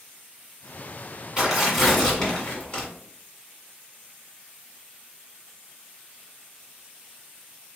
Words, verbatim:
(no speech)